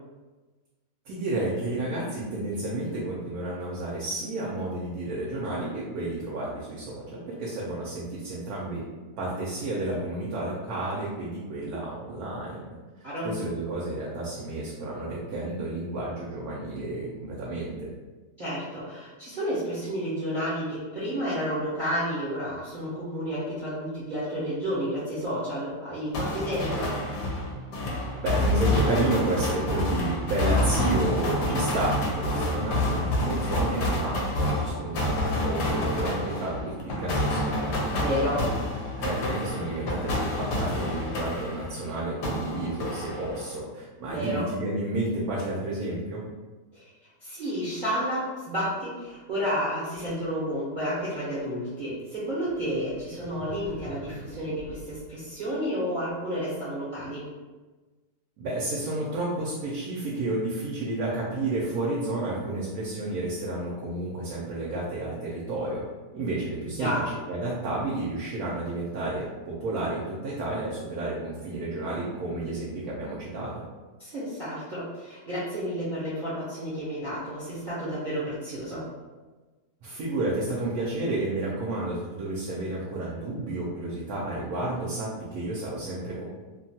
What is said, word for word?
Ti direi che i ragazzi tendenzialmente continueranno a usare sia modi di dire regionali che quelli trovati sui social, perché servono a sentirsi entrambi parte sia della comunità locale che di quella online. Spesso le due cose in realtà si mescolano, arricchendo il linguaggio giovanile completamente. Ci sono espressioni regionali che prima erano locali e ora sono comuni anche tra adulti di altre regioni grazie ai social. Hai qualche esempio? Beh, un esempio carino può essere quello di Bella Zio o Ci sta, che sono Vero? Perché sono diventate delle battaglie di livello nazionale condiviso se posso. Ma dimmi, Vero? ti viene in mente qualche altro esempio? Sì, scialla, sbatti, ora si sentono ovunque, anche tra gli adulti. Secondo te ci sono limiti alla diffusione di queste espressioni o alcune restano locali? Beh, se sono troppo specifiche o difficili da capire fuori zona, alcune espressioni resteranno comunque sempre legate al territorio. Invece le più Già. semplici e adattabili riusciranno a diventare popolari in tutta Italia e a superare i confini regionali come gli esempi che abbiamo citato. Senz'altro. Grazie mille per le informazioni che mi hai dato, sei stato davvero prezioso. Figurati, è stato un piacere e mi raccomando, se tu dovessi avere ancora dubbi o curiosità a riguardo, sappi che io sarò sempre